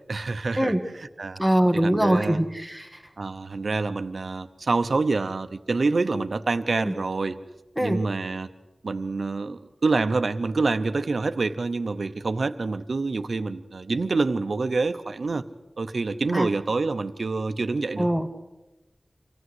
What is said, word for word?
Ừm, À, ờ, thì đúng thành rồi. ra ờ, thành ra là mình, ờ, sau sáu giờ thì trên lý thuyết là mình đã tan ca Ừm. rồi, Ừm. nhưng mà mình, ờ, cứ làm thôi bạn, mình cứ làm cho tới khi nào hết việc thôi. Nhưng mà việc thì không hết nên mình cứ nhiều khi mình, ờ, dính cái lưng mình vô cái ghế khoảng, ơ, đôi khi là chín mười À. giờ tối là mình chưa chưa đứng dậy nữa. Ồ.